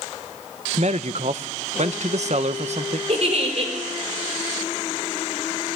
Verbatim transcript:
Merdukov went to the cellar for something.